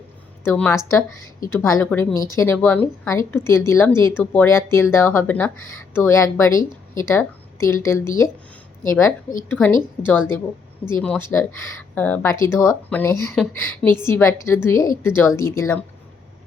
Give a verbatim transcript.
তো মাছটা একটু ভালো করে মেখে নেব আমি। আর একটু তেল দিলাম, যেহেতু পরে আর তেল দেওয়া হবে না, তো একবারেই এটা তেল টেল দিয়ে এবার একটুখানি জল দেব। যে মশলার বাটি ধোয়া মানে মিক্সি বাটিটা ধুয়ে একটু জল দিয়ে দিলাম।